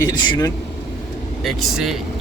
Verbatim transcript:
İyi düşünün. Eksi